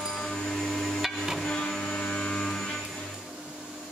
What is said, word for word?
(no speech)